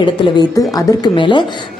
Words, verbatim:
இடத்துல வைத்து அதற்கு மேல